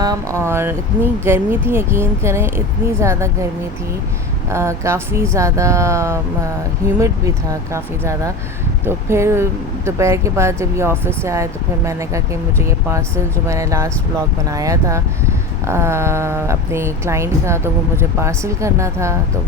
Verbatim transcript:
और इतनी गर्मी थी, यकीन करें इतनी ज़्यादा गर्मी थी, काफ़ी ज़्यादा ह्यूमिड भी था काफ़ी ज़्यादा। तो फिर दोपहर के बाद जब ये ऑफ़िस से आए तो फिर मैंने कहा कि मुझे ये पार्सल जो मैंने लास्ट व्लॉग बनाया था आ, अपने क्लाइंट का, तो वो मुझे पार्सल करना था। तो